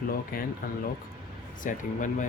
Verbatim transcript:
lock and unlock setting one by